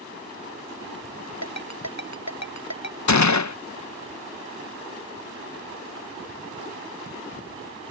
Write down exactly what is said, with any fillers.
(no speech)